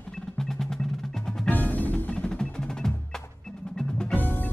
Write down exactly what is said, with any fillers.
(no speech)